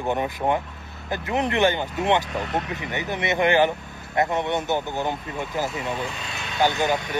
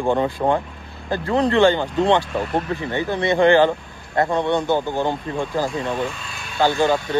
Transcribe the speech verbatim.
গরমের সময় June July মাস দু মাস তাও খুব বেশি নেই, তো মে হয়ে গেল, এখনো পর্যন্ত অত গরম ফিল হচ্ছে না শ্রীনগরে। কালকে রাত্রে